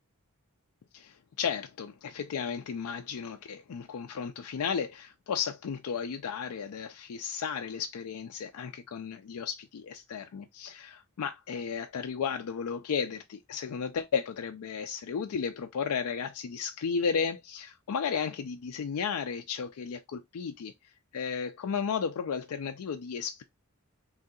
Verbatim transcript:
Certo, effettivamente immagino che un confronto finale possa appunto aiutare ad affissare le esperienze anche con gli ospiti esterni. Ma eh, a tal riguardo volevo chiederti, secondo te potrebbe essere utile proporre ai ragazzi di scrivere o magari anche di disegnare ciò che li ha colpiti, eh, come modo proprio alternativo di esprimere